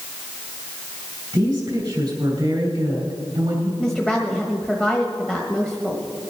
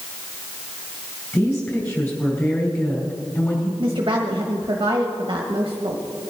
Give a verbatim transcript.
These pictures were very good, and when he... Mister Bradley having provided for that most fully.